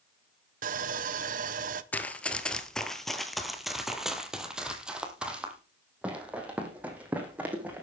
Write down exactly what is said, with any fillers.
(no speech)